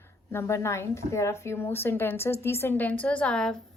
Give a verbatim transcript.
Number ninth, there are few more sentences. These sentences I have